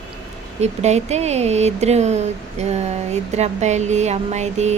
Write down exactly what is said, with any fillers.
ఇప్పుడైతే ఇద్దరు ఇద్దరు అబ్బాయిలు అమ్మాయిది